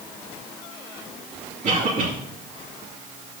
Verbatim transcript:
(no speech)